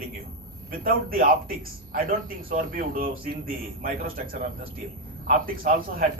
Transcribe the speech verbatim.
you. Without the optics, I don't think so we would have seen the microstructure of the steel. Optics also had